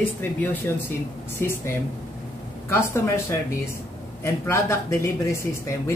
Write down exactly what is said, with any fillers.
distribution system, customer service, and product delivery system will